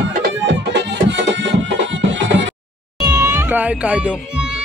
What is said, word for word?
काय काय दो